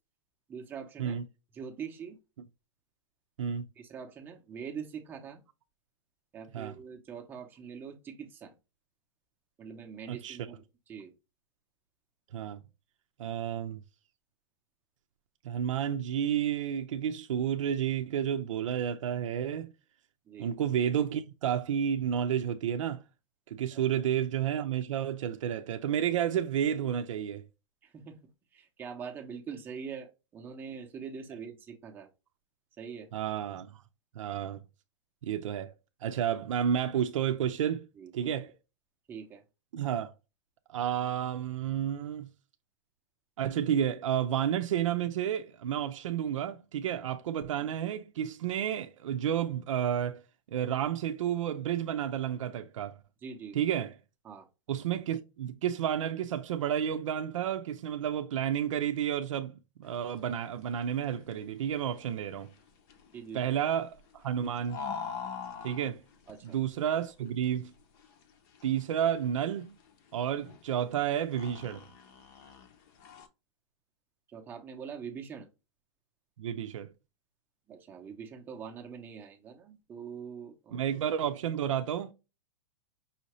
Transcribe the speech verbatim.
दूसरा ऑप्शन है ज्योतिषी, तीसरा ऑप्शन है वेद सिखाता, या फिर हाँ। चौथा ऑप्शन ले लो चिकित्सा, मतलब मैं मेडिसिन अच्छा जी। हाँ अम, हनुमान जी, क्योंकि सूर्य जी का जो बोला जाता है जी उनको वेदों की काफी नॉलेज होती है ना, क्योंकि सूर्य देव जो है हमेशा वो चलते रहते हैं, तो मेरे ख्याल से वेद होना चाहिए। क्या बात है, बिल्कुल सही है। उन्होंने सूर्यदेव से वेद सीखा था। सही है हाँ हाँ, ये तो है। अच्छा मैं मैं पूछता हूँ एक क्वेश्चन, जी, ठीक है। पूछिए। ठीक है। हाँ आम, अच्छा ठीक है, अ, वानर सेना में से मैं ऑप्शन दूंगा, ठीक है, आपको बताना है किसने जो अ, राम सेतु ब्रिज बना था लंका तक का, जी जी। ठीक है, हाँ उसमें किस किस वानर की सबसे बड़ा योगदान था, और किसने मतलब वो प्लानिंग करी थी और सब अ, बना बनाने में हेल्प करी थी, ठीक है, मैं ऑप्शन दे रहा हूँ। जी जी जी। पहला हनुमान, ठीक है, अच्छा दूसरा सुग्रीव, तीसरा नल, और चौथा है विभीषण। चौथा आपने बोला विभीषण। विभीषण। अच्छा विभीषण तो वानर में नहीं आएगा ना, तो मैं एक बार ऑप्शन दोहराता हूँ।